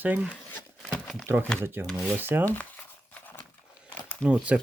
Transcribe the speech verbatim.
Трохи затягнулося. Ну, це